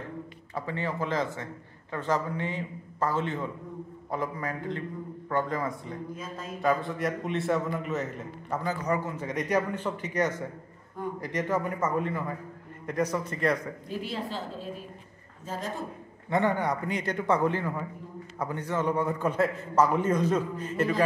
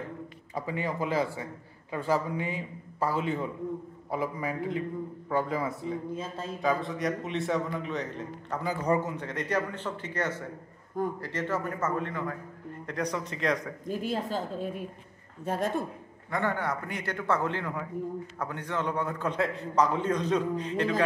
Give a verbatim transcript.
আপুনি অকলে আছে তাৰপিছত আপুনি পাগলি হ'ল অলপ মেণ্টেলি প্ৰব্লেম আছিলে তাৰপিছত ইয়াত পুলিচে আপোনাক লৈ আহিলে আপোনাৰ ঘৰ কোন জেগাত এতিয়া আপুনি সব ঠিকে আছে এতিয়াতো আপুনি পাগলি নহয় এতিয়া সব ঠিকে আছে এৰি আছে এৰি জায়গাটো না না না আপুনি এতিয়াতো পাগলি নহয় আপুনি যে অলপ আগত ক'লে পাগলি হলো এটো